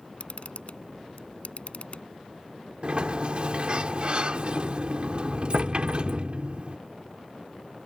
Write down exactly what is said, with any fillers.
(no speech)